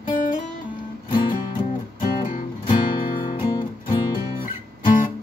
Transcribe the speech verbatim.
(no speech)